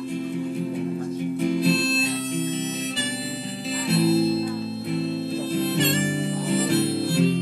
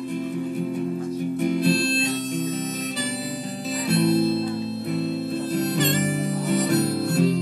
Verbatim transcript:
(no speech)